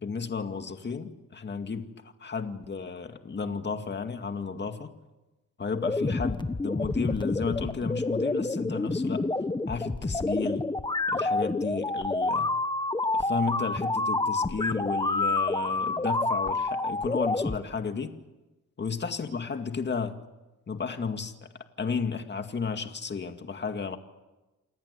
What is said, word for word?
بالنسبة للموظفين احنا هنجيب حد آه، للنظافة، يعني عامل نظافة. وهيبقى في حد مدير ل- زي ما تقول كده، مش مدير للسنتر نفسه، لا، عارف التسجيل، الحاجات دي ال- فاهم انت حتة التسجيل والدفع والح... يكون هو المسؤول عن الحاجة دي. ويستحسن يبقى حد كده، نبقى احنا مس... امين، احنا عارفينه يعني شخصيا، تبقى حاجة